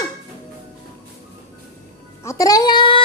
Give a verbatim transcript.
Atreya!